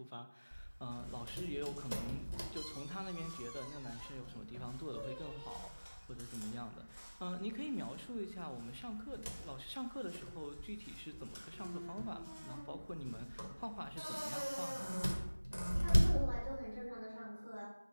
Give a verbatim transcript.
出发，呃，老师也有可能就从他那边觉得那男生有什么地方做的会更好，或者什么样的。嗯、呃，你可以描述一下我们上课老师上课的时候具体是怎么个上课方法，包括你们画画是怎么样画的。上课的话就很正常的上课，